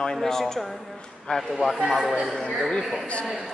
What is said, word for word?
I know. We should try, yeah. I have to walk them all the way to the end of the Wii Force.